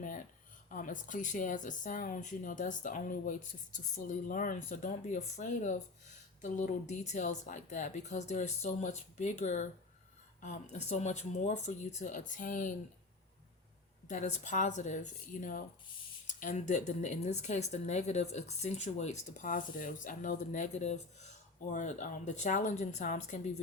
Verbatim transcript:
that. Um, as cliche as it sounds, you know, that's the only way to, to fully learn. So don't be afraid of the little details like that, because there is so much bigger um, and so much more for you to attain that is positive, you know. And the, the, in this case, the negative accentuates the positives. I know the negative or um, the challenging times can be very